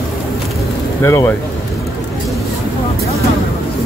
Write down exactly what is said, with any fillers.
ले लो भाई।